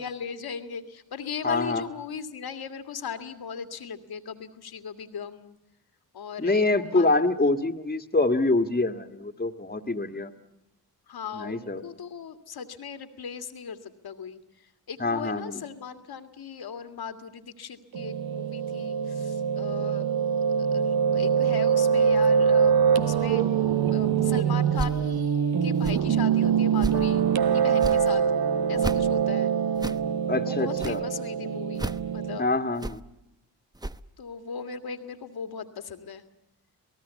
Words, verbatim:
या ले जाएँगे। पर ये हाँ, वाली जो हाँ। मूवीज़ थी ना, ये मेरे को सारी बहुत अच्छी लगती है, कभी खुशी कभी गम और नहीं, ये मान पुरानी ओजी मूवीज़ तो अभी भी ओजी है भाई, वो तो बहुत ही बढ़िया, हाँ, नाइस है उनको वो। तो सच में रिप्लेस नहीं कर सकता कोई। एक हाँ, वो है हाँ, ना हाँ। सलमान खान की और माधुरी दीक्षित की एक मूवी थी, अ, एक है उसमें यार, अ, उसमें अ, सलमान खान के भाई की शादी होती है माधुरी की बहन के साथ, ऐसा कुछ होता है। वो अच्छा, बहुत अच्छा। फेमस हुई थी मूवी, हाँ, मतलब। हाँ, हाँ। तो वो मेरे को एक मेरे को वो बहुत पसंद है।